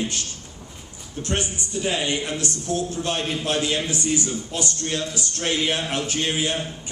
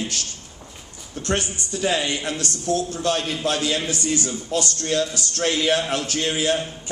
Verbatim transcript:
The presence today and the support provided by the embassies of Austria, Australia, Algeria,